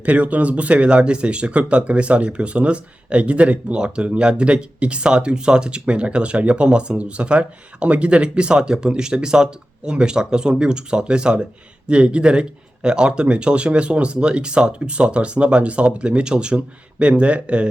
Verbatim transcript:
periyotlarınız bu seviyelerdeyse işte kırk dakika vesaire yapıyorsanız e, giderek bunu arttırın. Yani direkt iki saate üç saate çıkmayın arkadaşlar, yapamazsınız bu sefer. Ama giderek bir saat yapın, işte bir saat on beş dakika, sonra bir buçuk saat vesaire diye giderek e, arttırmaya çalışın ve sonrasında iki saat üç saat arasında bence sabitlemeye çalışın. Benim de e,